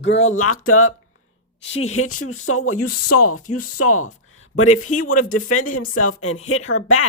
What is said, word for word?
girl locked up. She hit you, so what? You soft, you soft. But if he would have defended himself and hit her back,